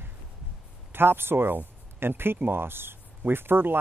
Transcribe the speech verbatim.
Topsoil and peat moss. We fertilize